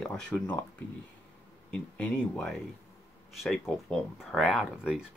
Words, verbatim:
I should not be in any way, shape or form proud of these